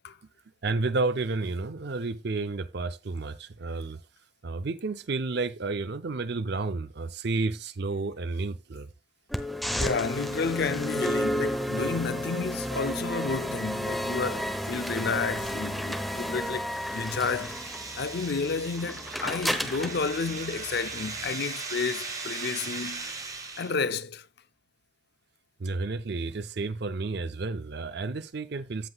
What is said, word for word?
and without even you know uh, repaying the past too much. Uh, uh, weekends feel like uh, you know the middle ground, uh, safe, slow, and neutral. Yeah, neutral can be healing. Like doing nothing is also a good thing. You are feel relaxed, you, you get like recharged. I've been realizing that I don't always need excitement. I need space, privacy, and rest. Definitely, it is same for me as well. Uh, and this weekend feels